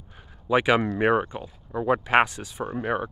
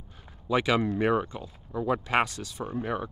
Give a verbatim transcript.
like a miracle, or what passes for a miracle.